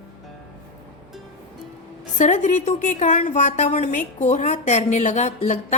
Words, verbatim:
शरद ऋतु के कारण वातावरण में कोहरा तैरने लगा लगता